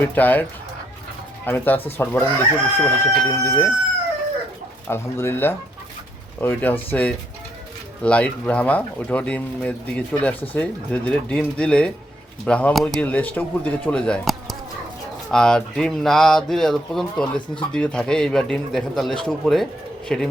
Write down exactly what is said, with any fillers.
Tired, আমি তার কাছে শর্ট বাটন দেখে বুঝতে পারছি সেটিং দিবে। আলহামদুলিল্লাহ ওইটা হচ্ছে লাইট ব্রাহ্মা, ওইটাও ডিমের দিকে চলে আসতেছে ধীরে ধীরে। ডিম দিলে ব্রাহ্মা মুরগির লেজটা উপর দিকে চলে যায়, আর ডিম না দিলে এত পর্যন্ত লেজ নিচের দিকে থাকে। এইবার ডিম দেখেন তার লেজটা উপরে, সে ডিম